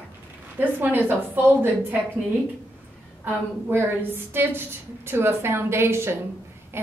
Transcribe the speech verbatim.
This one is a folded technique um, where it is stitched to a foundation.